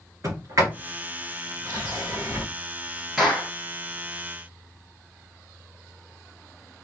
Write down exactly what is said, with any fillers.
(no speech)